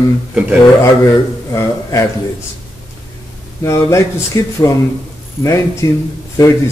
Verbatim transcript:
or other uh, athletes. Now I'd like to skip from nineteen thirty-six